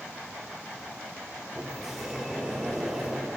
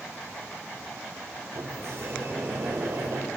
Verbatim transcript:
(no speech)